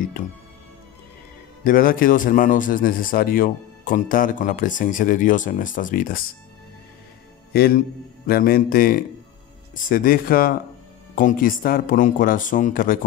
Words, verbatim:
De verdad, queridos hermanos, es necesario contar con la presencia de Dios en nuestras vidas. Él realmente se deja conquistar por un corazón que reconoce